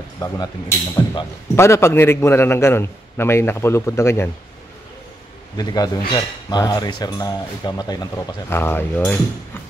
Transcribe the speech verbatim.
bago natin i-rig ng panibago. Paano pag ni-rig mo na lang ng ganun, na may nakapulupot na ganyan? Delikado yun, sir. Maaari, sir, na ikamatay ng tropa, sir. Ah, yun.